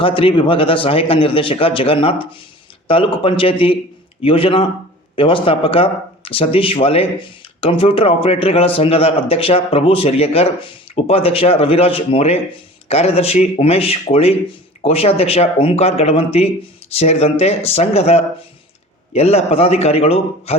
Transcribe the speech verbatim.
ಖಾತ್ರಿ ವಿಭಾಗದ ಸಹಾಯಕ ನಿರ್ದೇಶಕ ಜಗನ್ನಾಥ್, ತಾಲೂಕು ಪಂಚಾಯತಿ ಯೋಜನಾ ವ್ಯವಸ್ಥಾಪಕ ಸತೀಶ್ ವಾಲೆ, ಕಂಪ್ಯೂಟರ್ ಆಪರೇಟರ್ಗಳ ಸಂಘದ ಅಧ್ಯಕ್ಷ ಪ್ರಭು ಶೆರ್ಗೇಕರ್, ಉಪಾಧ್ಯಕ್ಷ ರವಿರಾಜ್ ಮೋರೆ, ಕಾರ್ಯದರ್ಶಿ ಉಮೇಶ್ ಕೋಳಿ, ಕೋಶಾಧ್ಯಕ್ಷ ಓಂಕಾರ್ ಗಡವಂತಿ ಸೇರಿದಂತೆ ಸಂಘದ ಎಲ್ಲ ಪದಾಧಿಕಾರಿಗಳು